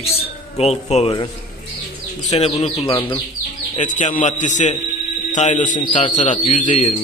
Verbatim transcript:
Gold Power'ın. Bu sene bunu kullandım. Etken maddesi Tylosine tartarat yüzde yirmi.